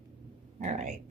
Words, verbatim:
All right.